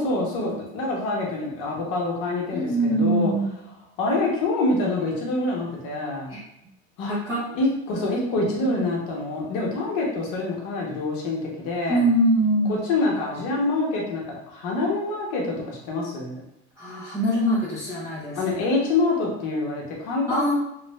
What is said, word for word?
そうそうだからターゲットにアボカドを買いに行ってるんですけれど、あれ今日見た動画いちドルぐらいになってて、高っ。いっこそういっこいちドルになったの。でもターゲットはそれでもかなり良心的で、こっちのなんかアジアンマーケットなんか離れマーケットとか知ってます？あ、離れマーケット知らないです。あの H マートって言われて韓国